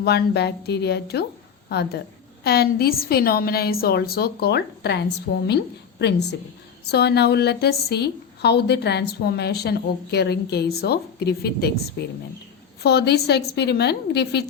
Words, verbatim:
one bacteria to other. And this phenomenon is also called transforming principle. So now let us see how the transformation occurs in case of Griffith experiment. For this experiment, Griffith